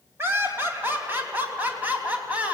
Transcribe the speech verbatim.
(no speech)